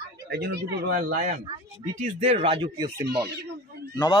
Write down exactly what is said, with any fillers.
এই জন্য দুটো রয়্যাল লায়ন ব্রিটিশদের রাজকীয় সিম্বল। নবাব